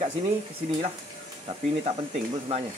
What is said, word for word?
Kat sini, ke sinilah. Tapi ini tak penting pun sebenarnya.